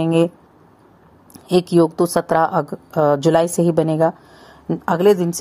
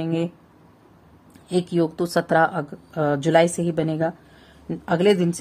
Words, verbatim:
एक योग तो सत्रह जुलाई से ही बनेगा, अगले दिन से